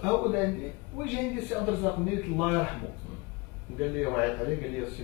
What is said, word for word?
هؤلاء واجي عندي السي عبد الرزاق منيت الله يرحمه، قال لي وعيط عليه قال لي